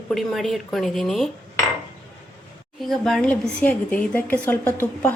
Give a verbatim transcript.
ಪುಡಿ ಮಾಡಿ ಇಟ್ಕೊಂಡಿದ್ದೀನಿ. ಈಗ ಬಾಣಲೆ ಬಿಸಿಯಾಗಿದೆ, ಇದಕ್ಕೆ ಸ್ವಲ್ಪ ತುಪ್ಪ